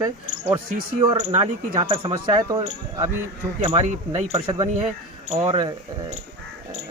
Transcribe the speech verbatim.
है। और सीसी और नाली की जहाँ तक समस्या है तो अभी चूँकि हमारी नई परिषद बनी है और